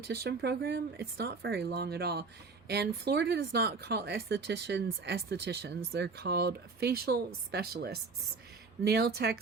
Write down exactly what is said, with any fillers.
esthetician program. It's not very long at all. And Florida does not call estheticians estheticians. They're called facial specialists. Nail techs